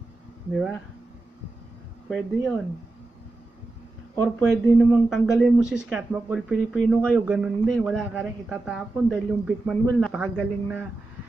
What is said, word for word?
Di ba? Pwede yun. Or pwede namang tanggalin mo si Scott, mag-all Filipino kayo, ganun din. Wala ka rin itatapon dahil yung Beekman Will, napakagaling na